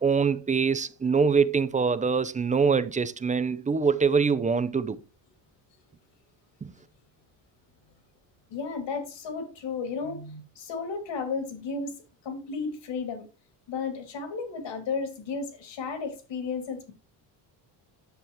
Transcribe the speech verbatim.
own pace, no waiting for others, no adjustment, do whatever you want to do. Yeah, that's so true. You know, solo travels gives complete freedom, but traveling with others gives shared experiences